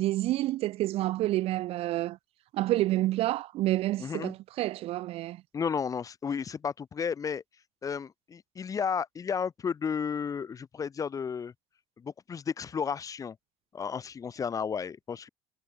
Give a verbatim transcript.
des îles, peut-être qu'elles ont un peu les mêmes, heu, un peu les mêmes plats, mais même si c'est pas Mmh. tout près, tu vois? Mais Non, non, non, c oui, c'est pas tout près, mais hem, i il y a il y a un peu de je pourrais dire de beaucoup plus d'exploration en en ce qui concerne Hawaï parce que